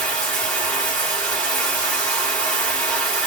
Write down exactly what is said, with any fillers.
(no speech)